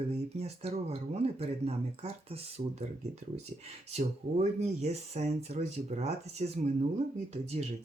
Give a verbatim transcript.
Липня старого руни перед нами карта суд, дорогі друзі. Сьогодні є сенс розібратися з минулим і тоді життя